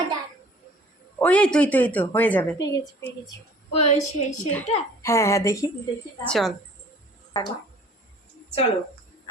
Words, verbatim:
ওই এই তুই তুই তো হয়ে যাবে। পেয়ে গেছি পেয়ে গেছি ওই সেই সেইটা। হ্যাঁ হ্যাঁ দেখি দেখি চল চলো।